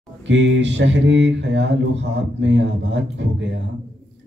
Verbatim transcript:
कि शहरे ख्याल व ख्वाब में आबाद हो गया,